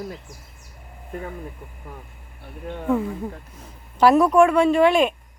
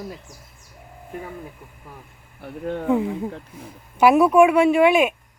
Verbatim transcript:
ತಂಗು code ಬಂಜೋಳಿ